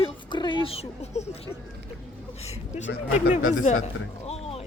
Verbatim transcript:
в кришу. Метр п'ятдесят три.